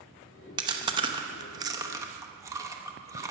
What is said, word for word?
(no speech)